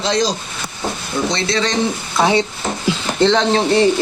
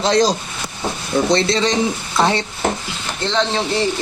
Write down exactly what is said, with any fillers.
kayo. Or pwede rin kahit ilan yung i